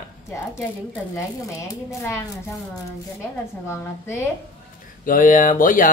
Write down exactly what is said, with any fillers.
Dạ, ở chơi vẫn từng lễ với mẹ với bé Lan rồi xong rồi cho bé lên Sài Gòn làm tiếp. Rồi bữa giờ